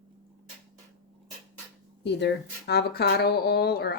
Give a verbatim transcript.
either avocado oil or